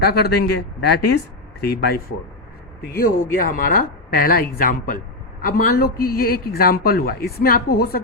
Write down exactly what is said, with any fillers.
उल्टा कर देंगे, that is three by four. तो ये हो गया हमारा पहला एग्जाम्पल। अब मान लो कि ये एक एग्जाम्पल हुआ, इसमें आपको हो सकता